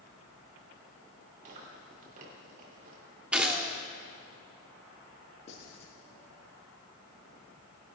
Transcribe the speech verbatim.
(no speech)